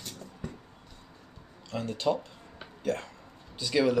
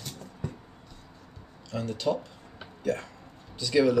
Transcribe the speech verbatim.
On the top? Yeah. Just give it a little